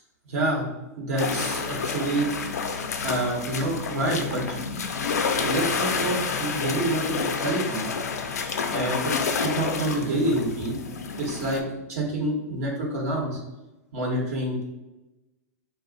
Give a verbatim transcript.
Yeah, that's actually uh, you know right. But let's talk about daily multitasking. And if we talk about the daily routine, it's like checking network alarms, monitoring